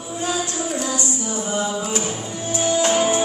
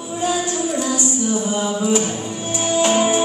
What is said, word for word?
थोड़ा थोड़ा सा